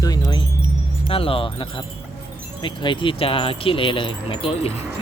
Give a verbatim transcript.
ตุ้ยนุ้ยน่าหล่อนะครับไม่เคยที่จะขี้เลเลยเหมือนตัวอื่น